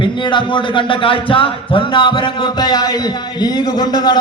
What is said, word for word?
പിന്നീട് അങ്ങോട്ട് കണ്ട കാഴ്ച പൊന്നാപരം കൊത്തയായി ലീഗ് കൊണ്ടു നട